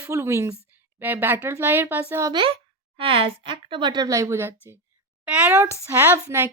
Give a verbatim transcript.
ফুল wings. বাটারফ্লাইয়ের পাশে হবে has, একটা বাটারফ্লাই বোঝাচ্ছে। প্যারটস হ্যাভ না